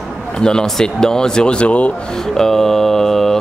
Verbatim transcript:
non non c'est dans zéro zéro euh,